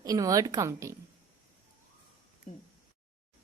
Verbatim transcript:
in word counting.